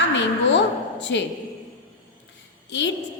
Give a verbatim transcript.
આ મેંગો છે. ઇટ